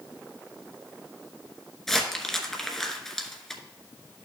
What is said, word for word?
(no speech)